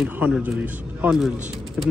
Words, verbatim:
Hundreds of these, hundreds.